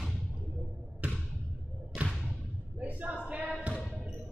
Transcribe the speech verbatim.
Nice shots, Kev.